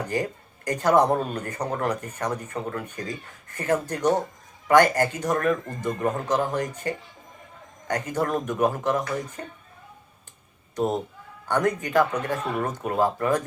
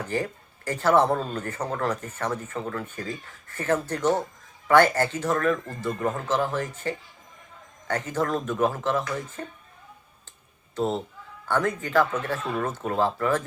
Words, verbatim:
যে এছাড়াও আমার অন্য যে সংগঠন আছে সামাজিক সংগঠন সেবী, সেখান থেকেও প্রায় একই ধরনের উদ্যোগ গ্রহণ করা হয়েছে একই ধরনের উদ্যোগ গ্রহণ করা হয়েছে তো আমি যেটা আপনাদের কাছে অনুরোধ করবো, আপনারা